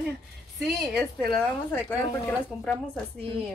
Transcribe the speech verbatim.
Sí, este, la vamos a decorar oh. porque las compramos así